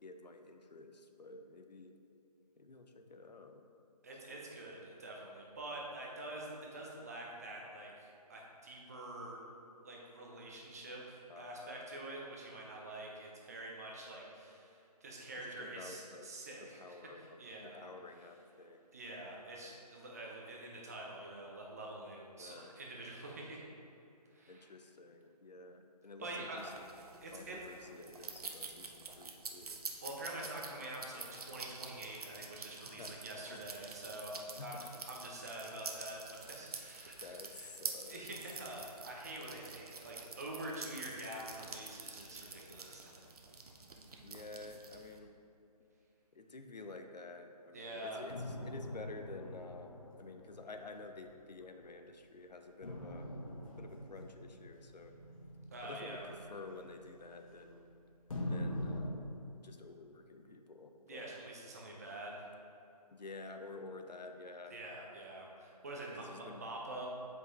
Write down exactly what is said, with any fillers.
get my interest, but maybe maybe I'll check it out. It's it's good, definitely, but it does it does lack that like a deeper like relationship aspect to it, which you might not like. It's very much like this character is the, sick. The power, yeah, the powering up there. Yeah, it's in the title, you know, leveling yeah. individually. Interesting, yeah. And it but yeah, it's it's. Well, apparently it's not coming out until twenty twenty-eight. I think it was just released like yesterday, so I'm I'm just sad about that. That's uh, yeah, I hate when they take like over a two-year gap in releases. It's ridiculous. Yeah, I mean, it do be like that. I mean, yeah, it's, it's, it is better than. Uh, I mean, because I, I know the the anime industry has a bit of a bit of a crunch issue, so uh, I definitely yeah. prefer when they do that than than uh, just overworking people. Yeah, at least it's something bad. Yeah, or or that. Yeah. Yeah, yeah. What is it? Mappa.